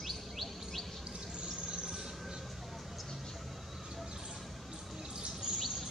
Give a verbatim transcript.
(no speech)